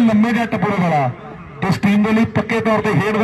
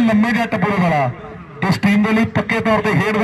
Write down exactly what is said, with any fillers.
ਲੰਮੇ ਜੱਟ ਪੁਲਿਸ ਵਾਲਾ ਤੇ ਸਟੀਮ ਦੇ ਲਈ ਪੱਕੇ ਤੌਰ ਤੇ ਖੇਡ